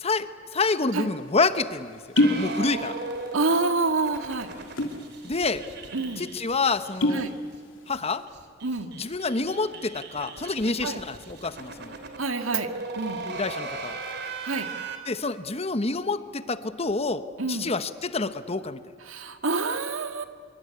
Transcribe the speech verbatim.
さい最後の部分がぼやけてるんですよ。もう古いから。ああ、はい。で、うん、父はその、はい、母、うん、自分が身ごもってたか、その時妊娠してたんですよ、はい、お母様その。はいはい。うん、依頼者の方は。はい。で、その自分を身ごもってたことを父は知ってたのかどうかみたいな。うん、ああ。